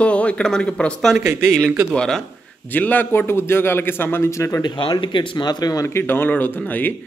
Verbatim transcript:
So ఇక్కడ మనకి ప్రస్తుతానికైతే ఈ లింక్ ద్వారా జిల్లా కోర్టు ఉద్యోగాలకి సంబంధించినటువంటి హాల్ టికెట్స్ మాత్రమే మనకి డౌన్లోడ్ అవుతున్నాయి.